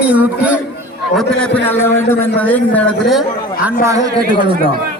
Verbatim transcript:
ஊக்கி ஒத்துழைப்பு நல்ல வேண்டும் என்பதை இந்த இடத்திலே அன்பாக கேட்டுக்கொள்கிறோம்.